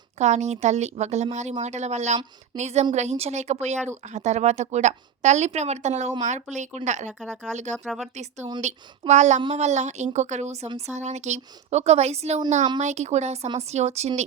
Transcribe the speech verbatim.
కానీ తల్లి వగలమారి మాటల వల్ల నిజం గ్రహించలేకపోయాడు. ఆ తర్వాత కూడా తల్లి ప్రవర్తనలో మార్పు లేకుండా రకరకాలుగా ప్రవర్తిస్తూ ఉంది. వాళ్ళ అమ్మ వల్ల ఇంకొకరు సంసారానికి ఒక వయసులో ఉన్న అమ్మాయికి కూడా సమస్య వచ్చింది.